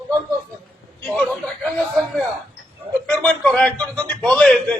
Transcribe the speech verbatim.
কি করছেন? পেমেন্ট করা একজন যদি বলে যে